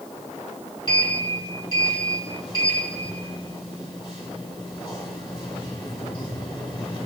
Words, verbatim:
(no speech)